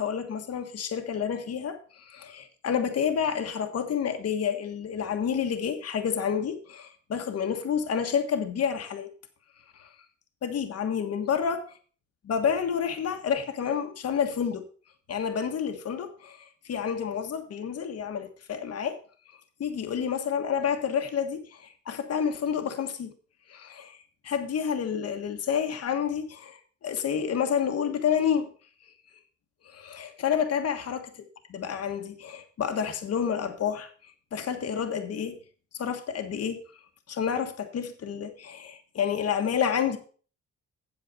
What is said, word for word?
هاقول لك مثلًا في الشركة اللي أنا فيها، أنا باتابع الحركات النقدية، ال العميل اللي جه حاجز عندي، باخد منه فلوس، أنا شركة بتبيع رحلات، باجيب عميل من برّه، بابيع له رحلة، رحلة كمان شاملة الفندق، يعني أنا بانزل للفندق، في عندي موظف بينزل يعمل اتفاق معاه، ييجي يقول لي مثلًا أنا بِعت الرحلة دي أخدتها من الفندق بخمسين، هادّيها لل للسايح عندي say مثلًا نقول بتمانين، فأنا باتابع حركة النقد بقى عندي، باقدر أحسب لهم الأرباح، دخّلت إيراد قد إيه، صرفت قد إيه، عشان نعرف تكلفة ال يعني العمالة عندي